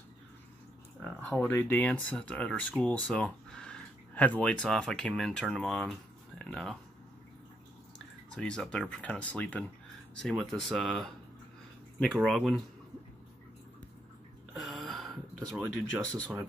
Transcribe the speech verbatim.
uh, holiday dance at, at our school, so had the lights off. I came in, turned them on, and uh, so he's up there kind of sleeping. Same with this uh, Nicaraguan. Uh, doesn't really do justice when I